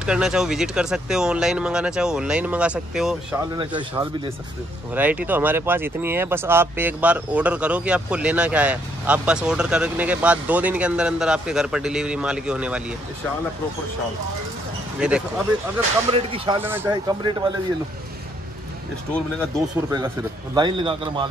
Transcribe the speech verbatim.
करना चाहो विजिट कर सकते हो, ऑनलाइन मंगाना चाहो ऑनलाइन मंगा सकते हो, शाल लेना चाहो शाल भी ले सकते हो। वैरायटी तो हमारे पास इतनी है, बस आप एक बार ऑर्डर करो कि आपको लेना क्या है। आप बस ऑर्डर करने के बाद दो दिन के अंदर अंदर आपके घर पर डिलीवरी माल की होने वाली है। शाल है प्रॉपर शाल, ये देखो। अब अगर कम रेट की शाल लेना चाहे कम रेट वाले भी ये लो, ये स्टोर मिलेगा दो सौ रुपये का सिर्फ, लाइन लगा कर माल